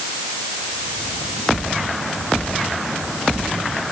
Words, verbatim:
(no speech)